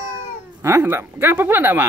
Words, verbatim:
Hah? Kenapa pula enggak mau?